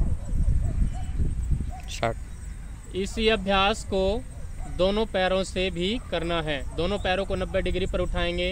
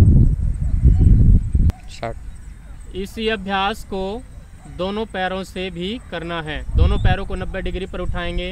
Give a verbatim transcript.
इसी अभ्यास को दोनों पैरों से भी करना है। दोनों पैरों को नब्बे डिग्री पर उठाएंगे।